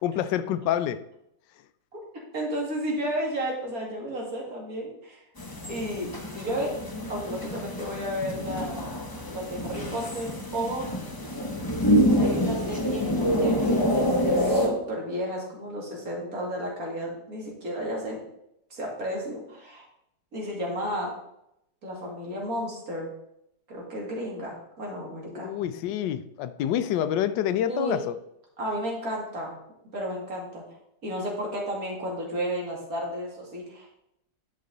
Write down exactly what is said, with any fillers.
Un placer culpable. Entonces, si llueve, ya, o sea, ya me la sé también. Y si llueve, automáticamente voy a ver la, la de Harry Potter o hay una serie súper viejas, como los sesenta, de la calidad ni siquiera ya se, se aprecia. Y se llama La Familia Monster. Creo que es gringa, bueno, americana. Uy, sí, antiguísima, pero entretenida en todo caso. A mí me encanta, pero me encanta. Y no sé por qué también cuando llueve en las tardes o así,